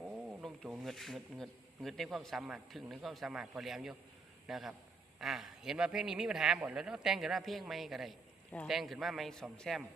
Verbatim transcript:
โอ้นมโจเงิดเงิดเงิดเงิดในความสามารถถึงในความสามารถพอแหลมอยู่นะครับอ่าเห็นว่าเพลงนี้มีปัญหาหมดแล้วเนาะแต่งขึ้นมาเพลงใหม่ก็ได้แต่งขึ้นมาใหม่ซ่อมแซม